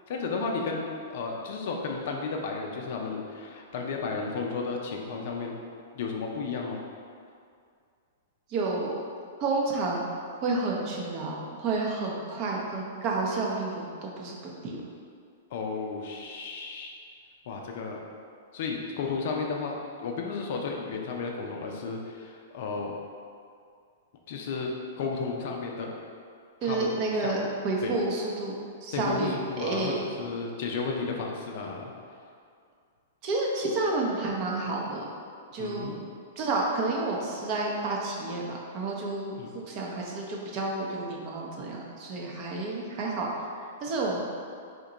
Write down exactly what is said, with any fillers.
这样子的话，你跟呃，就是说跟当地的白人，就是他们当地的白人工作的情况上面有什么不一样吗？有，通常会很勤劳，会很快、很高效率的，都不是本地人。哦，哇，这个，所以沟通上面的话，我并不是说在语言上面的沟通，而是呃，就是沟通上面的，他们就是那想个回复对速度、对回复速效率，度啊，或者诶，是解决问题的方式啊，其实其实他们还蛮好的，就嗯至少可能因为我是在大企业吧，然后就互嗯相还是就比较有礼貌这样，所以还还好。但是我